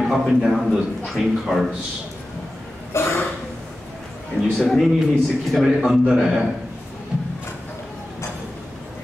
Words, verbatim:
Up and down the train carts. And you said, "Nee, nee, nee, se kitare andar hai."